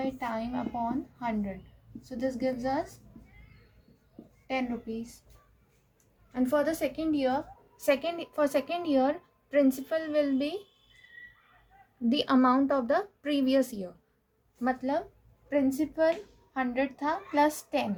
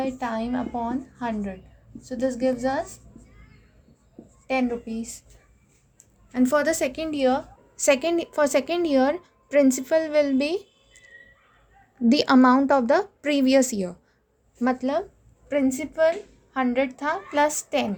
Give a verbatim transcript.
by time upon one hundred. So this gives us ten rupees. And for the second year, second for second year, principal will be the amount of the previous year. मतलब principal one hundred था plus ten.